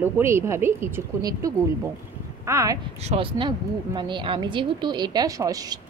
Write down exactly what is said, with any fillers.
ভালো করে এইভাবে কিছুক্ষণ একটু গুলবো। আর সজনা গু মানে আমি যেহেতু এটা সস